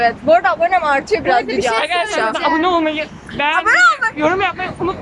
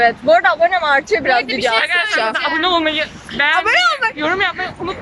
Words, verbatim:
Evet, bu arada abone ama artıyor biraz video arkadaşlar. Abone olmayı, beğenmeyi, yorum yapmayı unutmayın.